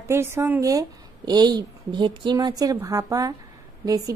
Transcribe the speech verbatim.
ভাতের সঙ্গে এই ভেটকি মাছের ভাপা রেসিপি